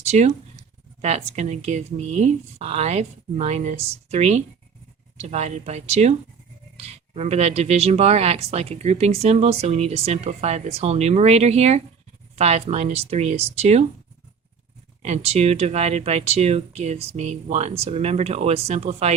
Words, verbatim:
two. That's going to give me five minus three divided by two. Remember that division bar acts like a grouping symbol, so we need to simplify this whole numerator here. five minus three is two, and two divided by two gives me one. So remember to always simplify